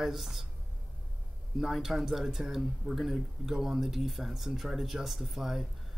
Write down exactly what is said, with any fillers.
nine times out of ten, we're going to go on the defense and try to justify